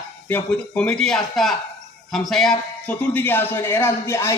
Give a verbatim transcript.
te komiti asta hamsayar sotur dige aso era jodi